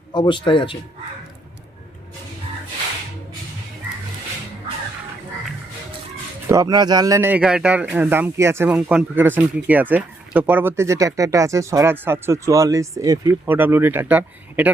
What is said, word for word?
অবস্থায় আছে। তো আপনারা জানলেন এই গাড়িটার দাম কি আছে এবং কনফিগারেশন কি কি আছে। তো পরবর্তী যে ট্র্যাক্টরটা আছে স্বরাজ সাতশো চুয়াল্লিশ এফি ফোর ডাব্লিউডি ট্র্যাক্টর, এটা